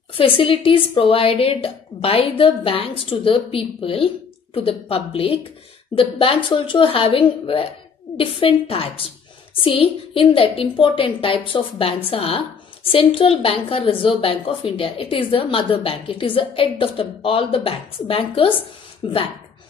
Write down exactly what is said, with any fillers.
facilities provided by the banks to the people, to the public. The banks also having different types. See, in that important types of banks are Central Bank or Reserve Bank of India. It is the mother bank. It is the head of the, all the banks. Bankers bank.